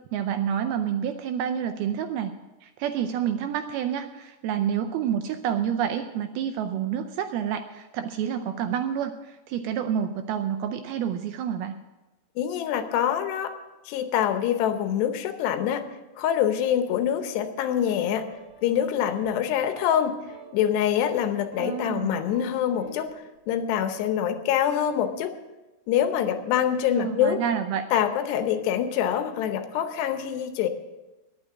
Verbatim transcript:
Nhờ bạn nói mà mình biết thêm bao nhiêu là kiến thức này. Thế thì cho mình thắc mắc thêm nhá, là nếu cùng một chiếc tàu như vậy ấy, mà đi vào vùng nước rất là lạnh, thậm chí là có cả băng luôn, thì cái độ nổi của tàu nó có bị thay đổi gì không hả bạn? Dĩ nhiên là có đó. Khi tàu đi vào vùng nước rất lạnh á, khối lượng riêng của nước sẽ tăng nhẹ vì nước lạnh nở ra ít hơn. Điều này á, làm lực đẩy tàu Ồ. mạnh hơn một chút nên tàu sẽ nổi cao hơn một chút. Nếu mà gặp băng trên mặt Ừm, hóa nước, ra là vậy. tàu có thể bị cản trở hoặc là gặp khó khăn khi di chuyển.